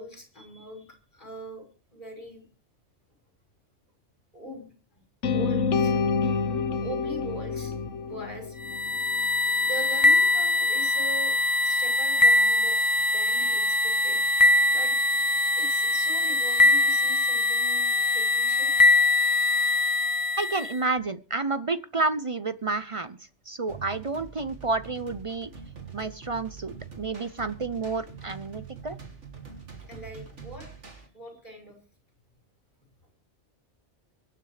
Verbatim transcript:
holds a mug, a very ob- old, obly walls was the learning curve is uh, steeper than the, than expected, but it's so rewarding to see something taking shape. I can imagine. I'm a bit clumsy with my hands, so I don't think pottery would be my strong suit. Maybe something more analytical. Like what? What kind of?